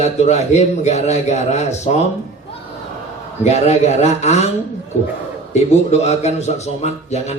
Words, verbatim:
Silaturahim gara-gara som, gara-gara angkuh. Ibu doakan Ustaz Somad jangan